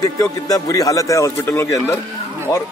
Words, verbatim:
देखते हो कितना बुरी हालत है हॉस्पिटलों के अंदर। और